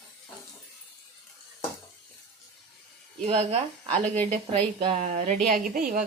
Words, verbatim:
ಇವಾಗ ಆಲೂಗಡ್ಡೆ fry ready ಆಗಿದೆ. ಇವಾಗ